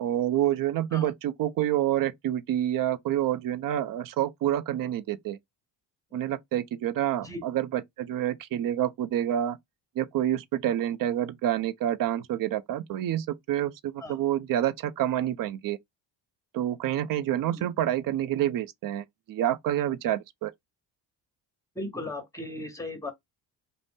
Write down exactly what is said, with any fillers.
और वो जो है ना अपने हाँ, बच्चों को कोई और एक्टिविटी या कोई और जो है ना अ, शौक पूरा करने नहीं देते। उन्हें लगता है कि जो है ना जी, अगर बच्चा जो है खेलेगा, कूदेगा या कोई उस पे टैलेंट है अगर गाने का, डांस वगैरह का, तो ये सब जो है उससे मतलब हाँ, वो ज़्यादा अच्छा कमा नहीं पाएँगे। तो कहीं न कहीं जो है ना वो जी। सिर्फ़ पढ़ाई करने के लिए भेजते हैं। जी, आपका क्या विचार है इस पर? बिल्कुल, आपकी सही बात